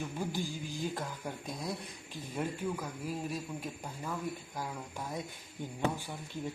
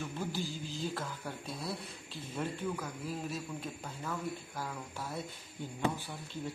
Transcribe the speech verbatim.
जो बुद्धिजीवी ये कहा करते हैं कि लड़कियों का गैंग रेप उनके पहनावे के कारण होता है। ये नौ साल की